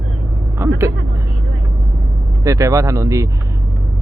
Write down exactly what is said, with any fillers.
เลยแต่ถนนดีด้วยแต่แต่ว่าถนนดี